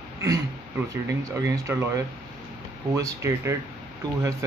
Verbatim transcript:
proceedings against a lawyer who is stated to have